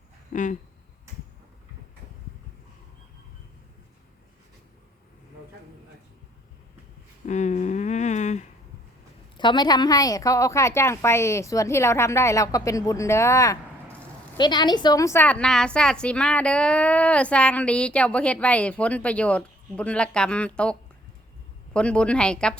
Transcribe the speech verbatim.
อืมเขาไม่ทำให้เขาเอาค่าจ้างไปส่วนที่เราทำได้เราก็เป็นบุญเด้อเป็นอานิสงส์ศาสตร์นาศาสตร์สีมาเด้อสร้างดีเจ้าบ่เฮ็ดไว้ผลประโยชน์บุญกรรมตกผลบุญให้กับ